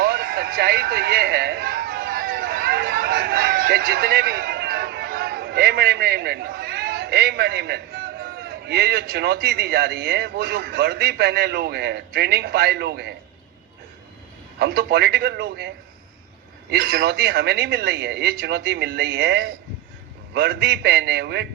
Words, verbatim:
और सच्चाई तो ये है कि जितने भी एक मिनट एक मिनट एक मिनट एक मिनट ये जो चुनौती दी जा रही है, वो जो वर्दी पहने लोग हैं, ट्रेनिंग पाए लोग हैं, हम तो पॉलिटिकल लोग हैं, ये चुनौती हमें नहीं मिल रही है, ये चुनौती मिल रही है वर्दी पहने हुए